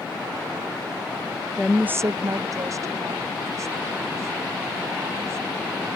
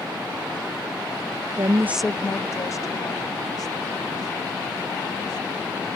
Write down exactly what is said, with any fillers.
Then the Sigma does divide.